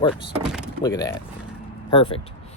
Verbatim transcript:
Works. Look at that. Perfect.